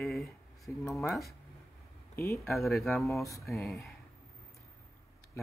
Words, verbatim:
eh, signo más y agregamos eh,